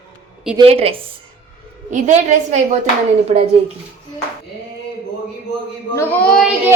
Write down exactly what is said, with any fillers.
ఇదే డ్రెస్ ఇదే డ్రెస్ అయిపోతున్నా నేను ఇప్పుడు అజయ్కి. నువ్వు